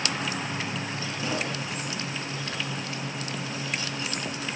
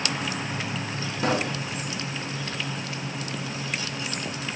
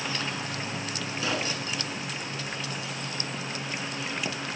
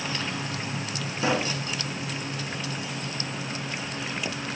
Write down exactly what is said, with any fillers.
(no speech)